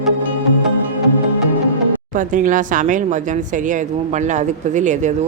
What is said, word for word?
பார்த்தீங்களா, சமையல் மத்தியானம் சரியாக எதுவும் பண்ணல. அதுக்கு பதில் எது எதுவும்